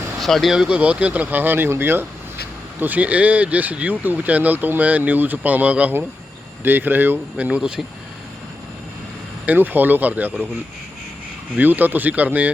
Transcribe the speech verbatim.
ਸਾਡੀਆਂ ਵੀ ਕੋਈ ਬਹੁਤੀਆਂ ਤਨਖਾਹਾਂ ਨਹੀਂ ਹੁੰਦੀਆਂ। ਤੁਸੀਂ ਇਹ ਜਿਸ YouTube ਚੈਨਲ ਤੋਂ ਮੈਂ ਨਿਊਜ਼ ਪਾਵਾਂਗਾ ਹੁਣ ਦੇਖ ਰਹੇ ਹੋ ਮੈਨੂੰ, ਤੁਸੀਂ ਇਹਨੂੰ ਫੋਲੋ ਕਰ ਦਿਆ ਕਰੋ। ਵਿਊ ਤਾਂ ਤੁਸੀਂ ਕਰਨੇ ਹੈ।